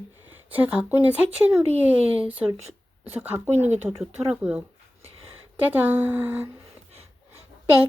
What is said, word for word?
제가 갖고 있는 색채놀이에서 갖고 있는 게 더 좋더라고요. 짜잔. 땡.